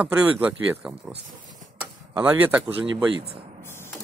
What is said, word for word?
Она привыкла к веткам просто. Она веток уже не боится.